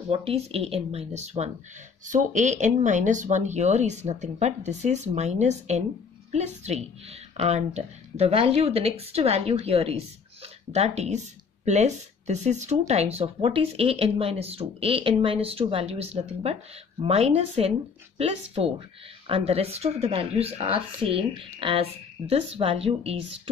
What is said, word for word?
what is a n minus one? So a n minus one here is nothing but this is minus n plus three, and the value, the next value here is, that is plus, this is two times of, what is a n minus two? A n minus two value is nothing but minus n plus four, and the rest of the values are same as this value is two.